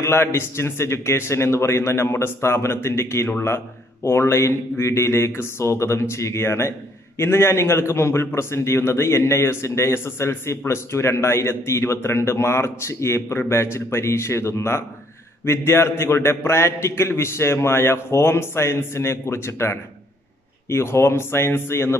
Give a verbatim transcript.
Kerala distance education എന്ന് പറയുന്ന നമ്മുടെ സ്ഥാപനത്തിന്റെ കീഴിലുള്ള ഓൺലൈൻ വീഡിയോയിലേക്ക് സ്വാഗതം ചെയ്യുകയാണ്. ഇന്ന് ഞാൻ നിങ്ങൾക്ക് മുമ്പിൽ പ്രസന്റ് ചെയ്യുന്നത് എൻ ഐ എസിന്റെ S S L C plus two രണ്ടായിരത്തി ഇരുപത്തിരണ്ട് മാർച്ച് ഏപ്രിൽ ബാച്ചിൽ പരീക്ഷ എഴുതുന്ന വിദ്യാർത്ഥികളുടെ പ്രാക്ടിക്കൽ വിഷയമായ ഹോം സയൻസിനെ കുറിച്ചിട്ടാണ്. ഈ ഹോം സയൻസ് എന്ന്